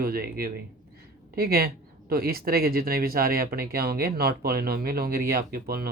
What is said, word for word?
हो जाएगी भाई, ठीक है। तो इस तरह के जितने भी सारे अपने क्या होंगे नॉट पॉलिनोमियल होंगे, ये आपके पॉलिनोमियल